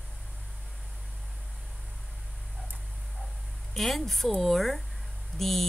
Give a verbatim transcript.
And for the